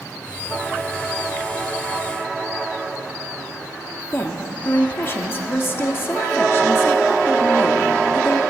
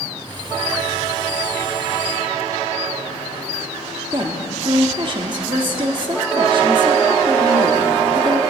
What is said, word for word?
Then, three cushions with still six cushions